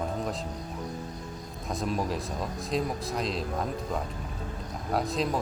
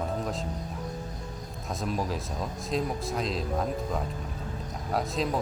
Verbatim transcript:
한 것입니다. 다섯 목에서 세 목 사이에만 들어와 주면 됩니다. 세 목